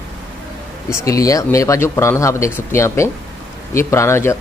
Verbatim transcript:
इसके लिए मेरे पास जो पुराना था आप देख सकते हैं यहाँ पे, ये पुराना